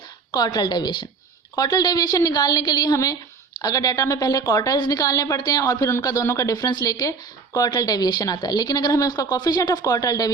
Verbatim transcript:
Quartile deviation. Quartile deviation निकालने के लिए हमें अगर डाटा में पहले क्वार्टाइल्स निकालने पड़ते हैं और फिर उनका दोनों का डिफरेंस लेके क्वार्टाइल डेविएशन आता है, लेकिन अगर हमें उसका कोफिशिएंट ऑफ क्वार्टाइल